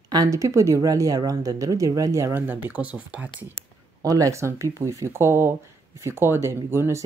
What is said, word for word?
And the people they rally around them, they know they rally around them because of party. Unlike some people, if you call if you call them, you're going to say